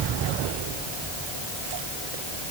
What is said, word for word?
(no speech)